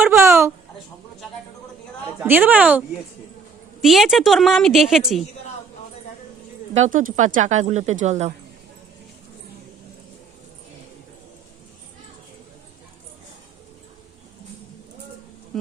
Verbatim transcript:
করবো দিয়ে দেবো দিয়েছে তোর মা আমি দেখেছি দাও তো চাকাগুলোতে জল দাও